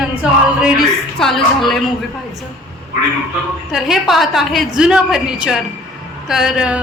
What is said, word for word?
त्यांचं ऑलरेडी चालू झालंय मूवी पाहायचं. तर हे पाहत आहे जुनं फर्निचर. तर